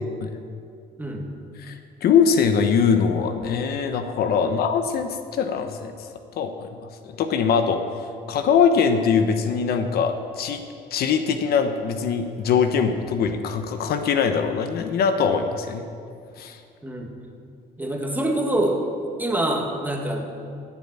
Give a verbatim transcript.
うん。行政が言うのはね、だからナンセンスっちゃナンセンスだと思いますね。特にまああと、香川県っていう別になんか地、地理的な別に条件も特にかか関係ないだろうな、いないいなとは思いますよね。うん。いや、なんかそれこそ、今、なんか